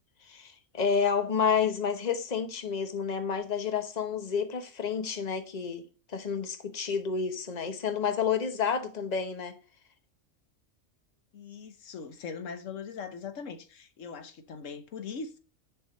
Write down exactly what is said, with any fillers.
É algo mais mais recente mesmo, né, mais da geração Z pra frente, né, que tá sendo discutido isso, né, e sendo mais valorizado também, né. Isso, sendo mais valorizado, exatamente. Eu acho que também por isso